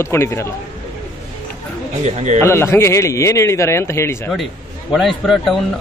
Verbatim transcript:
ಓದ್ಕೊಂಡಿದ್ದೀರಲ್ಲ ಹಂಗೆ ಹಂಗೆ ಅಲ್ಲಲ್ಲ ಹಂಗೆ ಹೇಳಿ ಏನು ಹೇಳಿದ್ದಾರೆ ಅಂತ ಹೇಳಿ ಸರ್. ನೋಡಿ, ಒಳಾಯಿಸ್ಪುರ ಟೌನ್